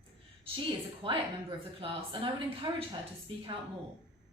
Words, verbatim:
She is a quiet member of the class, and I would encourage her to speak out more.